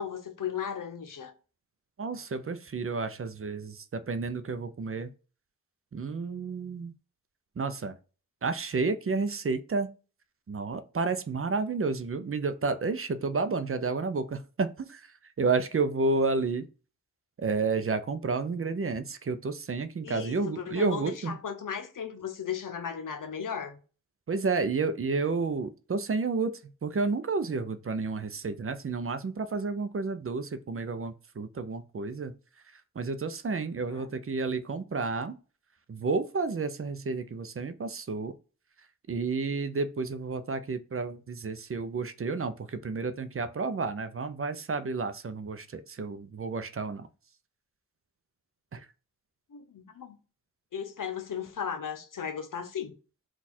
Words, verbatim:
você põe laranja. Nossa, eu prefiro, eu acho, às vezes, dependendo do que eu vou comer. Hum, nossa, achei aqui a receita. No, parece maravilhoso, viu? Me deu, tá, ixi, eu tô babando, já deu água na boca. Eu acho que eu vou ali é, já comprar os ingredientes que eu tô sem aqui em casa. Isso, Iogurte, porque é bom iogurte. deixar, quanto mais tempo você deixar na marinada, melhor. Pois é, e eu, e eu tô sem iogurte, porque eu nunca usei iogurte pra nenhuma receita, né? Assim, no máximo pra fazer alguma coisa doce, comer com alguma fruta, alguma coisa. Mas eu tô sem, eu vou ter que ir ali comprar. Vou fazer essa receita que você me passou. E depois eu vou voltar aqui para dizer se eu gostei ou não, porque primeiro eu tenho que aprovar, né? Vamos, vai saber lá se eu não gostei, se eu vou gostar ou não. Hum, Tá bom. Eu espero você me falar, mas acho que você vai gostar sim.